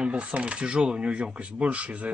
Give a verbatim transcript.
Он был самый тяжелый, у него емкость больше, из-за